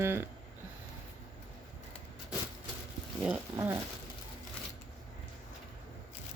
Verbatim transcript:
เยอะมาก